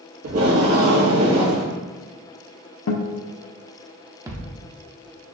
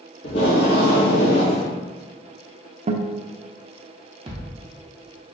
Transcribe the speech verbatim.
(no speech)